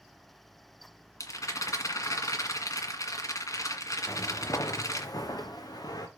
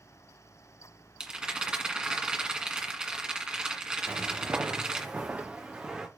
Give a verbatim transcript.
(no speech)